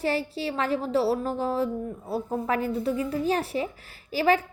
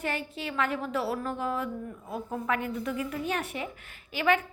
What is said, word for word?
চাই কি মাঝে মধ্যে অন্য কোম্পানির দুধও কিন্তু নিয়ে আসে। এবার